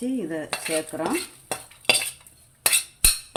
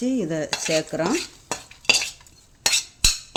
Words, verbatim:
இதை சேர்க்குறோம்.